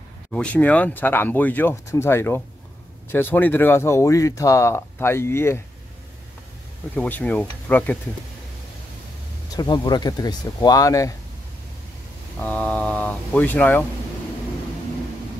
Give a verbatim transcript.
보시면 잘 안 보이죠? 틈 사이로 제 손이 들어가서 오 리터 다이 위에 이렇게 보시면 브라켓트, 철판 브라켓트가 있어요. 그 안에 아, 보이시나요?